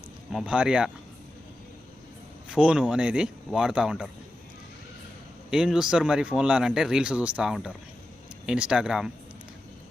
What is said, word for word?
మా భార్య ఫోను అనేది వాడుతూ ఉంటారు. ఏం చూస్తారు మరి ఫోన్లో అంటే రీల్స్ చూస్తూ ఉంటారు. ఇన్స్టాగ్రామ్,